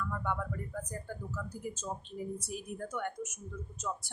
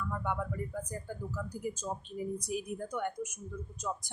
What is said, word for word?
আমার বাবার বাড়ির পাশে একটা দোকান থেকে চপ কিনে নিয়েছি। এই দিদা তো এত সুন্দর চপ